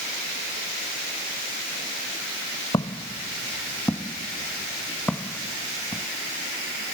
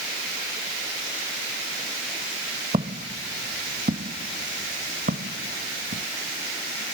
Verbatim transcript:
(no speech)